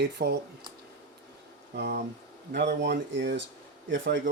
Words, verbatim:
eight volt. Um, another one is if I go